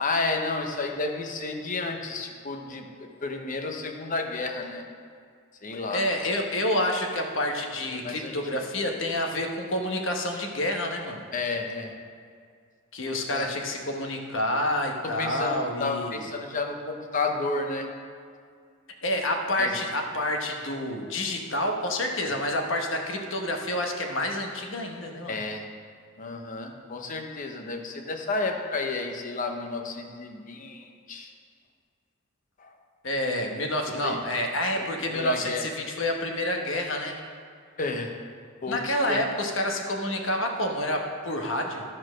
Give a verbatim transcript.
Ah, é, não, isso aí deve ser de antes, tipo, de Primeira ou Segunda Guerra, né? Sei lá. É, eu, eu acho que a parte de Mas criptografia é... tem a ver com comunicação de guerra, né, mano? É, é. Que os caras tinham que se comunicar e tal. Pensando, tava pensando já no computador, né? É, a parte, a parte do digital, com certeza, mas a parte da criptografia eu acho que é mais antiga ainda, né? É, uhum, com certeza, deve ser dessa época aí, sei lá, mil novecentos e vinte. É, mil novecentos, não, é, é porque mil novecentos e vinte foi a Primeira Guerra, né? É. Naquela época os caras se comunicavam como? Era por rádio?